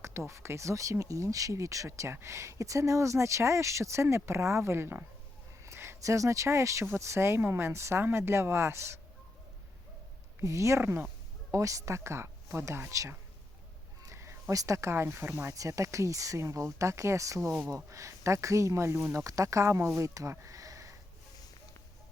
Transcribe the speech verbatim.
трактовки, зовсім інші відчуття. І це не означає, що це неправильно. Це означає, що в цей момент саме для вас вірно ось така подача. Ось така інформація, такий символ, таке слово, такий малюнок, така молитва.